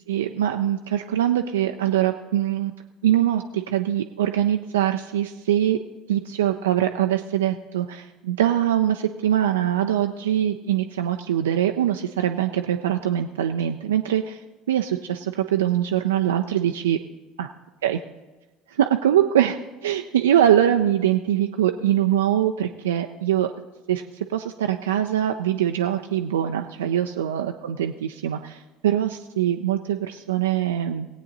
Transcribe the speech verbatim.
Sì, ma, mhmm, calcolando che allora, mhmm, in un'ottica di organizzarsi, se Tizio avre avesse detto: "Da una settimana ad oggi iniziamo a chiudere", uno si sarebbe anche preparato mentalmente, mentre qui è successo proprio da un giorno all'altro e dici: "Ah, okay". No, comunque io allora mi identifico in un uomo perché io se se posso stare a casa, videogiochi, buona, cioè io sono contentissima. Però sì, molte persone